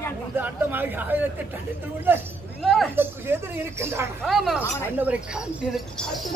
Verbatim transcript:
இந்த அண்டமாக ஆயிரத்தி எட்டு அணிந்து உள்ள குஷேதர் இருக்கின்றான். ஆண்டவரை காண்பி